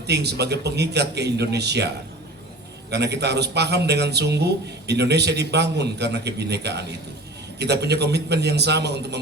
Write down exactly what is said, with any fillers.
Penting sebagai pengikat keindonesiaan. Karena kita harus paham dengan sungguh Indonesia dibangun karena kebinekaan itu. Kita punya komitmen yang sama untuk